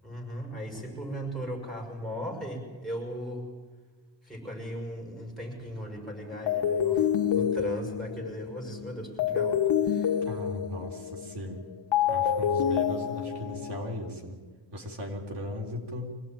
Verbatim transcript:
Uhum. Aí, se porventura o carro morre, eu fico ali um, um tempinho ali pra ligar ele. Eu, no trânsito, daquele nervosismo. Meu Deus, preciso ligar logo. Ah, nossa, sim. Acho que um dos medos, acho que inicial é esse, né? Você sai no trânsito